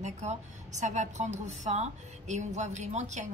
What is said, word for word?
D'accord, ça va prendre fin et on voit vraiment qu'il y a une